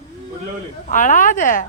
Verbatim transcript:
அழாத